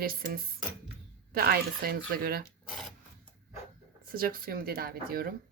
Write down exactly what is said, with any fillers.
bilirsiniz ve ayrı sayınıza göre. Sıcak suyumu da ilave ediyorum.